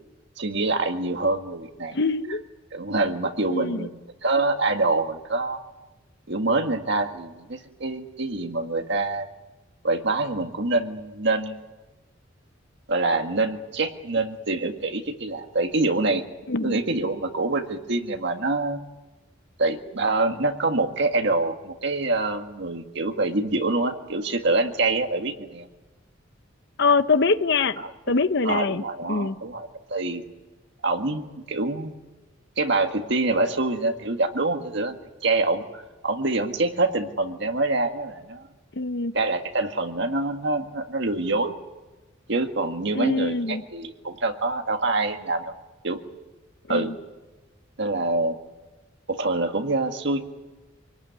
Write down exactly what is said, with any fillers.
suy nghĩ lại nhiều hơn về việc này. Cũng là mặc dù mình, mình có idol, mình có kiểu mến người ta thì cái cái cái gì mà người ta quậy phá thì mình cũng nên nên gọi là nên check, nên tìm hiểu kỹ trước khi làm. Tại cái vụ này tôi nghĩ cái vụ mà của bên Thùy Tiên này mà nó tại uh, nó có một cái idol, một cái uh, người kiểu về dinh dưỡng luôn á, kiểu sư tử ăn chay á, bạn biết người này không? Ờ tôi biết nha, tôi biết người này. Ờ, ừ. Đúng rồi. Thì ổng kiểu cái bà Thùy Tiên này bà xui ra kiểu gặp đúng không, sư tử chay, ổng ổng đi ổng check hết thành phần ra mới ra cái là nó ừ. ra là cái thành phần đó nó nó nó, nó lừa dối, chứ còn như mấy ừ. người khác thì cũng đâu có đâu có ai làm đâu kiểu ừ nên là một phần là cũng do xui.